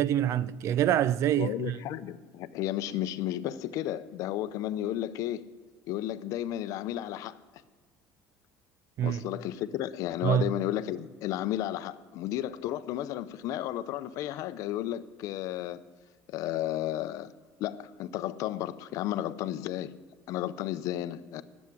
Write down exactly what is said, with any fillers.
دي من عندك يا جدع ازاي يعني؟ بقول لك حاجه، هي مش مش مش بس كده، ده هو كمان يقول لك ايه، يقول لك دايما العميل على حق. وصل امم لك الفكره؟ يعني هو اه. دايما يقول لك العميل على حق. مديرك تروح له مثلا في خناقه ولا تروح له في اي حاجه، يقول لك آه آه لا انت غلطان برضه. يا عم انا غلطان ازاي؟ انا غلطان ازاي هنا؟